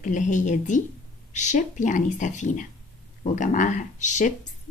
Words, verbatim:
اللي هي دي. ship يعني سفينة وجمعها ships